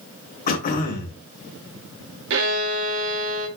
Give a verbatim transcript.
(no speech)